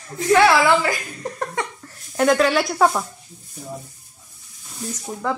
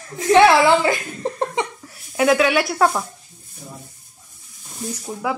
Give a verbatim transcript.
No, el hombre. ¿En de tres leches, papá? Disculpa.